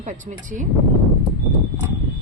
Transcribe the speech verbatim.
పచ్చిమిర్చి,